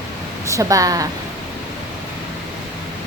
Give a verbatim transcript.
ชบา